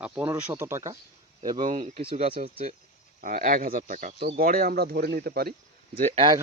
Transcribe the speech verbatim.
পনেরোশত টাকা এবং কিছু গাছে হচ্ছে এক হাজার টাকা। তো গড়ে আমরা ধরে নিতে পারি যে এক